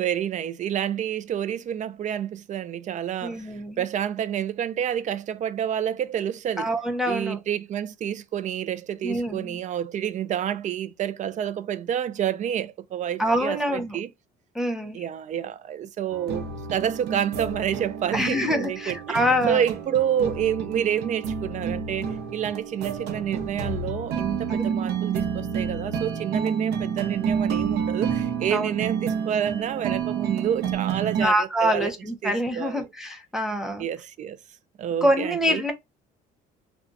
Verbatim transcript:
Very nice. ఇలాంటి stories విన్నప్పుడే అనిపిస్తదండి చాలా హ్మ్. ప్రశాంతంగా. ఎందుకంటే అది కష్టపడ్డ వాళ్ళకే తెలుస్తది. ఈ అవునవును. ట్రీట్మెంట్స్ తీసుకొని, రెస్ట్ హ్మ్. తీసుకొని, ఆ ఒత్తిడిని దాటి ఇద్దరు కలిసి అదొక పెద్ద జర్నీయే ఒక వైఫ్‌కి, అవునవును. హస్బెండ్‌కి. హ్మ్. యాహ్! యాహ్! సో, కథ సుఖాంతం అనే చెప్పాలి. Very good. సో, ఆ! ఇప్పుడు ఏం మీరేం నేర్చుకున్నారు? అంటే ఇలాంటి చిన్న చిన్న నిర్ణయాల్లో ఇంత పెద్ద హ్మ్. మార్పులు తీసుకొస్తాయి గదా! సో, చిన్న నిర్ణయం, పెద్ద నిర్ణయం అని ఏముండదు. ఏ అవును. నిర్ణయం తీసుకోవాలన్నా వెనక ముందు చాలా బాగా జాగ్రత్తగా ఆలోచించి ఆలోచించాలి. తీసుకోవాలి. ఆ! యెస్. యెస్. ఓకే కొన్ని అండి. నిర్ణయాలు